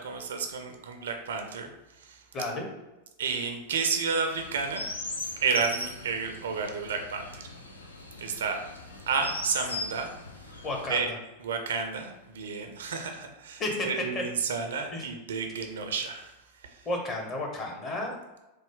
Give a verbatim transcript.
¿Cómo estás con, con Black Panther? Vale. ¿En qué ciudad africana era el hogar de Black Panther? Está A. Zamunda, Wakanda, B. Wakanda, bien, C. Insana y D. Genosha. Wakanda, Wakanda.